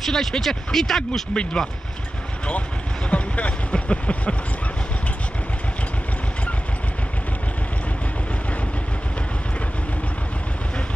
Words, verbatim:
na świecie i tak muszą być dwa. No, co tam nie?